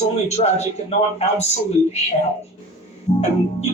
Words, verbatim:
only tragic and not absolute hell. And you